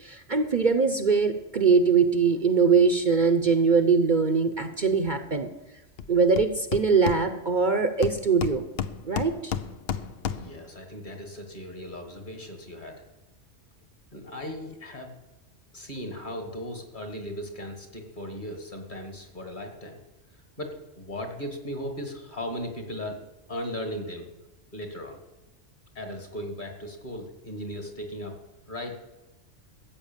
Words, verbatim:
And freedom is where creativity, innovation, and genuinely learning actually happen, whether it's in a lab or a studio, right? Yes, I think that is such a real observations you had. And I have seen how those early labels can stick for years, sometimes for a lifetime. But what gives me hope is how many people are unlearning them later on. Adults going back to school, engineers taking up right